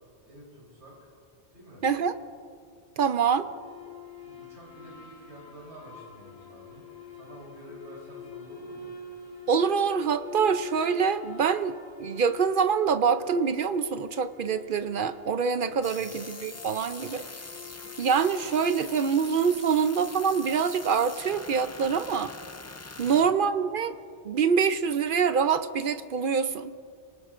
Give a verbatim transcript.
ev tutsak, değil mi? Hı hı. Tamam. Bir uçak bileti fiyatlarını araştırmamız lazım. Sana o görevi versem sorun olur mu? Olur olur. Hatta şöyle ben yakın zamanda baktım biliyor musun uçak biletlerine. Oraya ne kadara gidiliyor falan gibi. Yani şöyle Temmuz'un sonunda falan birazcık artıyor fiyatlar ama normalde bin beş yüz liraya rahat bilet buluyorsun.